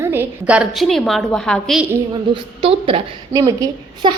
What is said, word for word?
ಗರ್ಜನೆ ಮಾಡುವ ಹಾಗೆ ಈ ಒಂದು ಸ್ತೋತ್ರ ನಿಮಗೆ ಸಹ